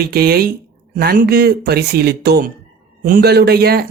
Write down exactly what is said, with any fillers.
அறிக்கையை நன்கு பரிசீலித்தோம். உங்களுடைய